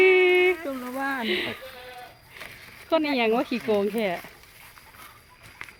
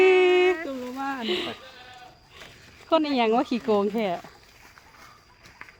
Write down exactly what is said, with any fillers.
ตุ้มละบ้านคนอีหยังว่าขี้โกงแท้